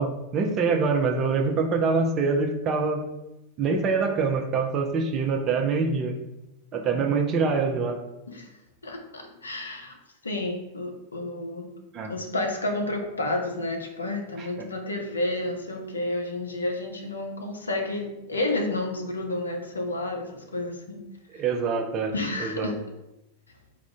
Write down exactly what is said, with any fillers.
Nem sei agora, mas eu lembro que eu acordava cedo e ficava. Nem saía da cama, ficava só assistindo até meio-dia. Até minha mãe tirar eu de lá. É, os pais ficavam preocupados, né? Tipo, ai, tá muito na T V, não sei o quê. Hoje em dia a gente não consegue. Eles não desgrudam, né, do celular, essas coisas assim. exato, é, exato.